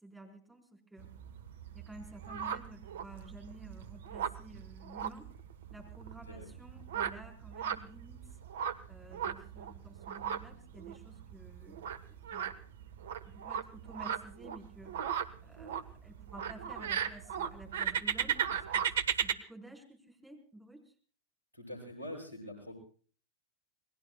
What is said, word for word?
ces derniers temps, sauf qu'il y a quand même certains domaines où elle ne pourra jamais euh, remplacer euh, l'humain. La programmation, elle a quand même des limites euh, dans ce, dans ce domaine-là, parce qu'il y a des choses que, que, qui vont être automatisées, mais qu'elle euh, ne pourra pas faire à la place, à la place de l'homme, parce que c'est du codage que tu fais, brut. Tout à fait, ouais, c'est de la pro.